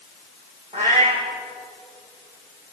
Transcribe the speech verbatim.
(no speech)